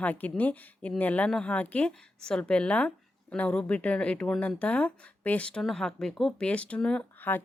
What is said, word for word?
ಹಾಕಿದ್ನಿ. ಇದನ್ನೆಲ್ಲನೂ ಹಾಕಿ ಸ್ವಲ್ಪ ಎಲ್ಲ ನಾವು ರುಬ್ಬಿಟ್ಟು ಇಟ್ಕೊಂಡಂತಹ ಪೇಸ್ಟನ್ನು ಹಾಕಬೇಕು. ಪೇಸ್ಟನ್ನು ಹಾಕಿ